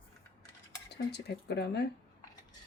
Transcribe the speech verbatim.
참치 백 그램을